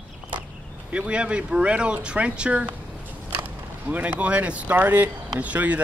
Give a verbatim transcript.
Here we have a Barretto trencher. We're gonna go ahead and start it and show you that.